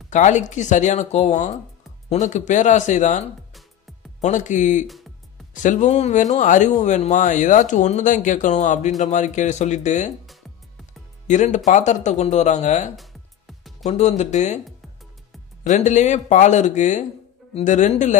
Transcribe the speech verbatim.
காளிக்கு சரியான கோபம். உனக்கு பேராசை தான், உனக்கு செல்வமும் வேணும் அறிவும் வேணுமா, ஏதாச்சும் ஒன்று தான் கேட்கணும் அப்படின்ற மாதிரி கே சொல்லிட்டு இரண்டு பாத்திரத்தை கொண்டு வராங்க. கொண்டு வந்துட்டு ரெண்டுலேயுமே பால் இருக்குது. இந்த ரெண்டில்